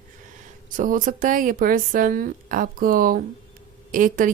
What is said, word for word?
सो so, हो सकता है ये पर्सन आपको एक तरीके